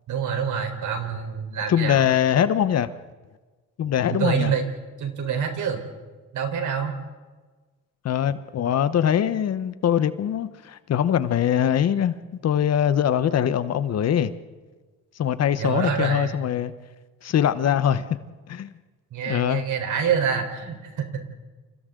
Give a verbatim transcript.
Đúng rồi, đúng rồi, còn ông làm cái Chung nào? đề hết đúng không nhỉ? Chung đề hết đúng Tôi nghĩ không nhỉ? chung đề, chung, chung đề hết chứ, đâu khác đâu. Ờ, ủa, tôi thấy tôi thì cũng kiểu không cần phải ấy, tôi ờ, dựa vào cái tài liệu mà ông gửi ấy. Xong rồi thay Nhưng số mà này đó kia thôi, xong là rồi suy luận ra thôi. nghe nghe Ờ, nghe đã chứ ta.